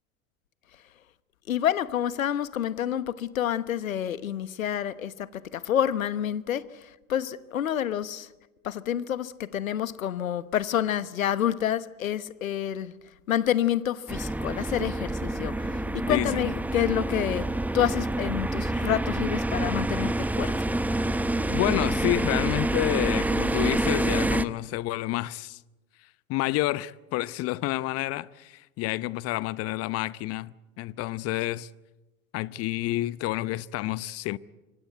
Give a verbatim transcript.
Y bueno, como estábamos comentando un poquito antes de iniciar esta plática formalmente, pues uno de los pasatiempos que tenemos como personas ya adultas es el mantenimiento físico, el hacer ejercicio. Y Sí, sí. cuéntame qué es lo que tú haces en tus ratos libres para mantenerte fuerte. Bueno, sí, realmente, como tú dices, ya cuando uno se vuelve más mayor, por decirlo de una manera, ya hay que empezar a mantener la máquina. Entonces, aquí, qué bueno que estamos siempre.